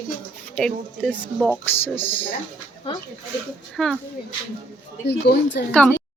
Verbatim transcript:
take these boxes. Huh? Huh. We'll go inside. Come.